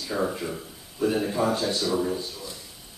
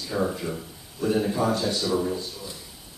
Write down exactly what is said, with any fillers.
character within the context of a real story.